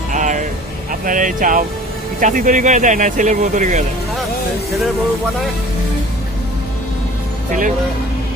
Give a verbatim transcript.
আর আপনার এই চা চাচি তৈরি করে দেয় না ছেলের বউ তৈরি করে দেয়? ছেলের বউ বানায়। ছেলের